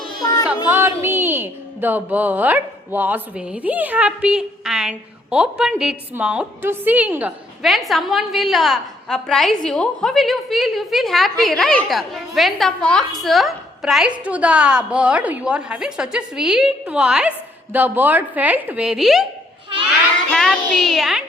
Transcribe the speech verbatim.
So for me, the bird was very happy and opened its mouth to sing. When someone will uh, uh, praise you, how will you feel? You feel happy, right? When the fox uh, praise to the bird, you are having such a sweet voice. The bird felt very happy, happy and